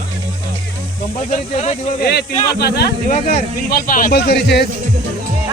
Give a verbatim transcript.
कंपल्सरीचे Diwakar कंपल्सरीचे